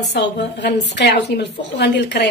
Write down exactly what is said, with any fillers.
صوب غنسقي عاوتاني من الفوق وغندير الكريم.